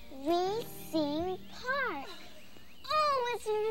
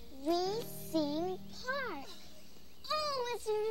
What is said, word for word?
We Sing Park. Oh, it's